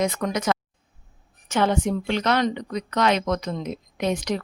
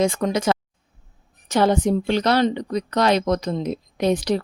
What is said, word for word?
వేసుకుంటే చాలా చాలా సింపుల్గా అండ్ క్విక్గా అయిపోతుంది. టేస్టీ